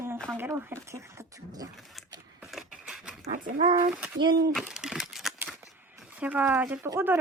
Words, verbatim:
있는 관계로 이렇게 갖다 줄게요. 마지막 윤. 제가 이제 또 오더를